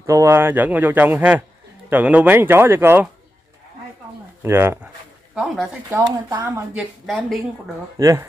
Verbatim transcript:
Cô uh, dẫn con vô trong ha. Trời, nuôi mấy con chó vậy cô? Hai con rồi. Dạ. Con đã thấy cho người ta mà dịch đem điên cũng được. Dạ.